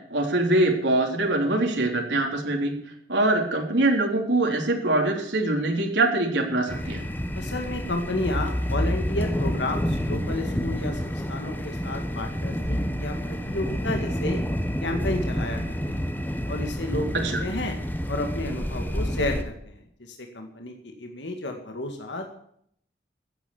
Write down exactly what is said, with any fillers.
और फिर वे पॉजिटिव अनुभव भी शेयर करते हैं आपस में भी। और कंपनियां लोगों को ऐसे प्रोजेक्ट्स से जुड़ने के क्या तरीके अपना सकती हैं? असल में कंपनियां वॉलंटियर प्रोग्राम्स, लोकल स्कूल या संस्थानों के साथ पार्टनरशिप या प्रतियोगिता जैसे कैंपेन चलाया करते हैं और इससे लोग अच्छा। जुड़ते हैं और अपने अनुभव को शेयर करते हैं, जिससे कंपनी की इमेज और भरोसा